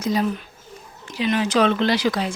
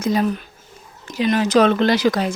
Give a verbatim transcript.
দিলাম যেন জলগুলো শুকায় যায়।